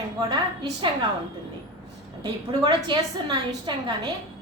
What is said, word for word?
కూడా ఇష్టంగా ఉంటుంది. అంటే ఇప్పుడు కూడా చేస్తున్నాను ఇష్టంగానే,